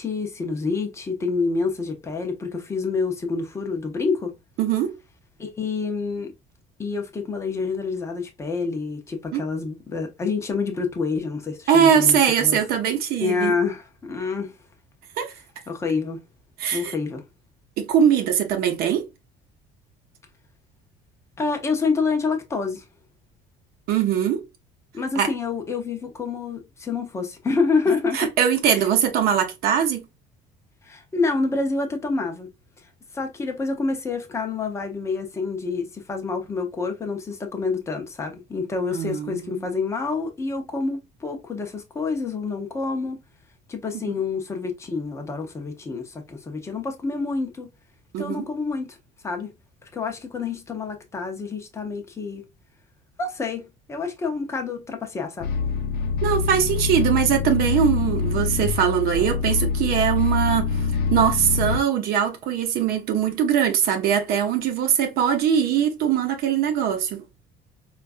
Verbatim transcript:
sinusite, tenho imensas de pele, porque eu fiz o meu segundo furo do brinco. Uhum. E, e eu fiquei com uma alergia generalizada de pele, tipo aquelas... Hum. A gente chama de brotueja, não sei se tu É, eu sei, aquelas... eu sei, eu também tive. É, hum, horrível, horrível. E comida, você também tem? Uh, eu sou intolerante à lactose. Uhum. Mas assim, ah. eu, eu vivo como se eu não fosse. Eu entendo. Você toma lactase? Não, no Brasil eu até tomava. Só que depois eu comecei a ficar numa vibe meio assim de se faz mal pro meu corpo, eu não preciso estar comendo tanto, sabe? Então eu uhum. sei as coisas que me fazem mal e eu como pouco dessas coisas ou não como. Tipo assim, um sorvetinho. Eu adoro um sorvetinho, só que um sorvetinho eu não posso comer muito. Então uhum. eu não como muito, sabe? Porque eu acho que quando a gente toma lactase, a gente tá meio que... Não sei. Eu acho que é um bocado trapacear, sabe? Não, faz sentido. Mas é também um... Você falando aí, eu penso que é uma noção de autoconhecimento muito grande. Saber até onde você pode ir tomando aquele negócio.